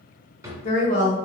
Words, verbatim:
Very well.